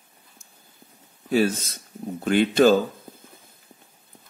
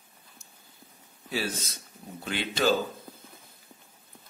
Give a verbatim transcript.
is greater